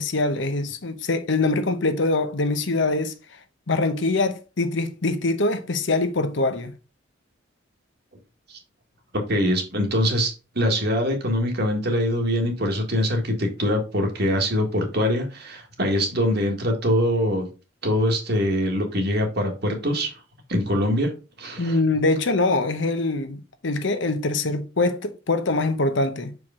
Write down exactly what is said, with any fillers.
especial, es, se- el nombre completo de, de mi ciudad es Barranquilla Distri- Distrito Especial y Portuario. Ok, es- entonces la ciudad económicamente le ha ido bien y por eso tiene esa arquitectura porque ha sido portuaria. Ahí es donde entra todo, todo este, lo que llega para puertos en Colombia. Mm, De hecho, no, es el, el, ¿qué? El tercer puesto, puerto más importante.